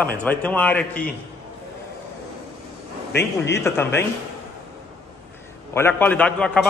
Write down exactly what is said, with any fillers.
Vai ter uma área aqui bem bonita também. Olha a qualidade do acabamento.